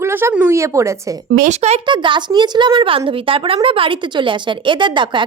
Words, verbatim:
গুলো সব নুয়ে পড়েছে। বেশ কয়েকটা গাছ নিয়েছিল আমার বান্ধবী, তারপর আমরা বাড়িতে চলে আসার। এদের দেখো